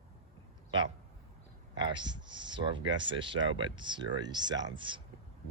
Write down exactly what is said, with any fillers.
Well, I was sort of gonna say show, but she already sounds